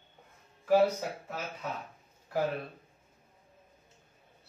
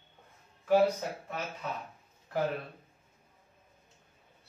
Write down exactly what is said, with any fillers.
कर सकता था, कर